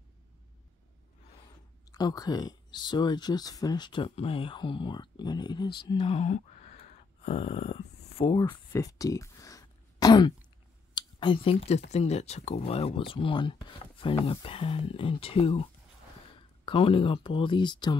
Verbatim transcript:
Okay, so I just finished up my homework, and it is now uh, four fifty. I think the thing that took a while was, one, finding a pen, and two, counting up all these dumb